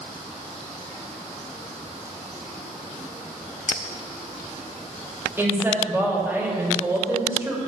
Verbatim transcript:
In such balls, I have been told that Mister